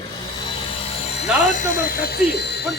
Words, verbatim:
நாம் தமிழர் கட்சி